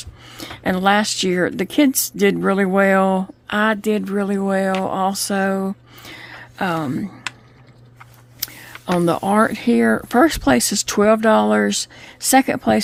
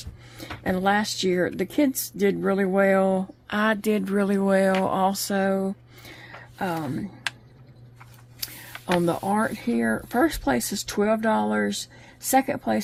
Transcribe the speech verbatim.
And last year, the kids did really well. I did really well also. Um, on the art here, first place is twelve dollars. Second place